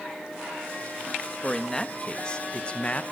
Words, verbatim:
Or in that case, it's math